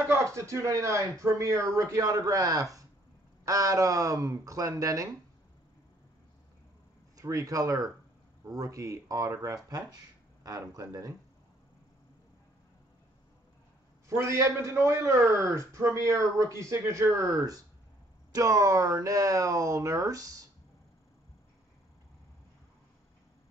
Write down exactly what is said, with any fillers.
Blackhawks to two ninety-nine, Premier rookie autograph, Adam Clendening. Three-color rookie autograph patch, Adam Clendening. For the Edmonton Oilers, Premier rookie signatures, Darnell Nurse.